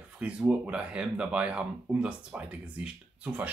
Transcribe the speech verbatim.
Frisur oder Helm dabei haben, um das zweite Gesicht zu verstärken.